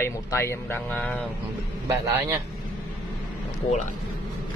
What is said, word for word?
Đây một tay em đang uh, bẻ lái nha, cua lại.